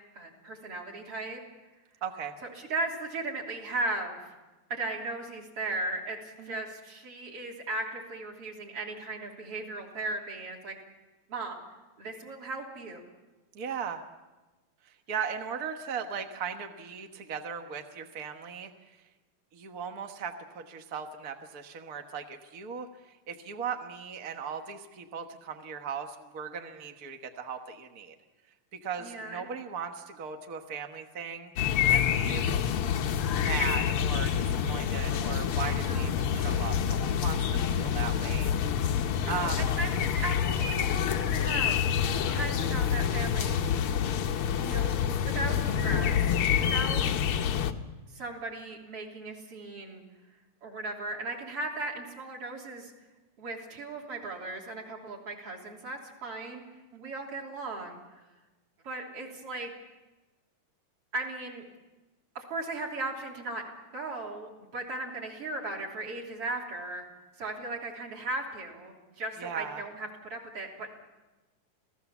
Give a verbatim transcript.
uh, personality type. Okay. So she does legitimately have a diagnosis there. It's just she is actively refusing any kind of behavioral therapy. It's like, Mom, this will help you. Yeah. Yeah, in order to like kind of be together with your family, you almost have to put yourself in that position where it's like, if you if you want me and all these people to come to your house, we're going to need you to get the help that you need. Because yeah. nobody wants to go to a family thing and be mad or disappointed or why did we come up? Nobody wants to feel that way. Um, I mean, I mean, kind of about that family, you know, without without somebody making a scene or whatever, and I can have that in smaller doses with two of my brothers and a couple of my cousins. That's fine. We all get along. But it's like, I mean, of course I have the option to not go, but then I'm going to hear about it for ages after. So I feel like I kind of have to, just so yeah. I don't have to put up with it. But